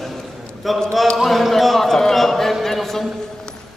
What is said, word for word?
Double clap, double clap, Danielson.